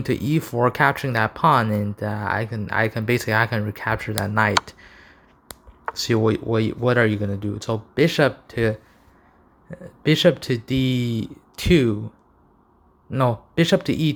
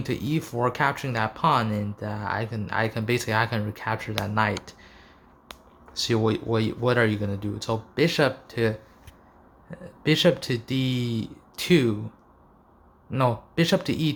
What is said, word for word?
to e four, capturing that pawn, and uh, I can I can basically I can recapture that knight. See what what what are you gonna do? So bishop to bishop to d two, no bishop to e